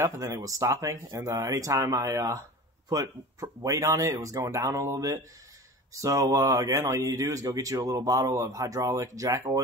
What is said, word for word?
up and then it was stopping, and uh, anytime I uh, put weight on it, it was going down a little bit. So uh, again, all you need to do is go get you a little bottle of hydraulic jack oil.